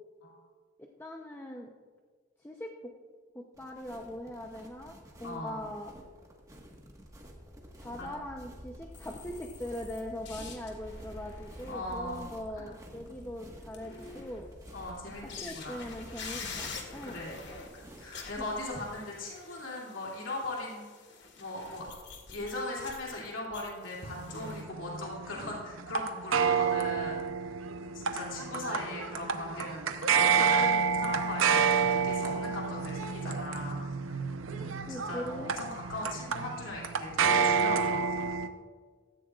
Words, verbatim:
일단은 지식 보따리라고 해야 되나? 뭔가 아. 자잘한 지식, 잡지식들에 대해서 많이 알고 있어가지고 아. 그런 거 얘기도 잘해주고 아, 재밌겠구나. 재밌어. 그래. 내가 어디서 봤는데 친구는 뭐 잃어버린 뭐, 뭐 예전의 삶에서 잃어버린 내 반쪽이고 뭐좀 그런 그런 공부를 하거든. 진짜 친구 사이에 그런 관계는 사람과의 깊이 썩는 감정들이 생기잖아. 진짜 엄청 가까운 친구 한두 명 있는데 되게 중요하고